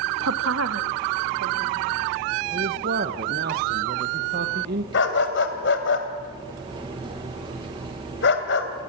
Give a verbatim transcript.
Papa. Who's one but nasty? What did you park it in?